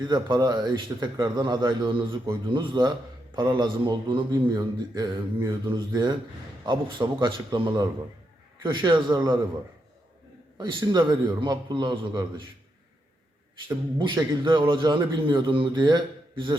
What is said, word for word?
Bir de para işte tekrardan adaylığınızı koydunuz da para lazım olduğunu bilmiyordunuz diye abuk sabuk açıklamalar var. Köşe yazarları var. İsim de veriyorum, Abdullah Uzun kardeşim. İşte bu şekilde olacağını bilmiyordun mu diye bize